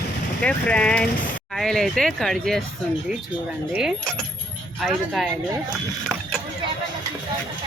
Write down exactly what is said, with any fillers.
Okay friends, కాయలు అయితే cut చేస్తుంది చూడండి, ఐదు కాయలు.